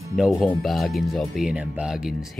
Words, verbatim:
No Home Bargains or B and M Bargains.